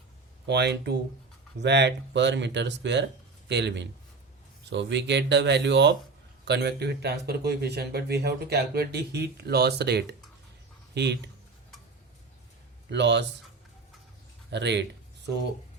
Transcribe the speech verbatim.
zero point two watt per meter square Kelvin. So we get the value of convective heat transfer coefficient, but we have to calculate the heat loss rate. Heat loss rate. So